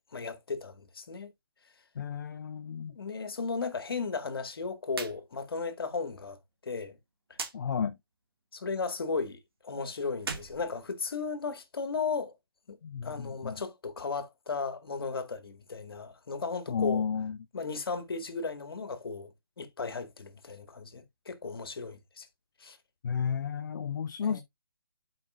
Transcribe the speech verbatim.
まあ、やってたんですね。うーん。で、そのなんか変な話をこうまとめた本があって、はい。それがすごい面白いんですよ。なんか普通の人の、うんあの、まあ、ちょっと変わった物語みたいなのが本当こうんうん。あう、まあ、に、さんページぐらいのものがこう、いっぱい入ってるみたいな感じで、結構面白いんですあ、へえ、面よ。白え